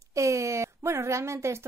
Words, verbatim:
Eh, bueno, realmente esto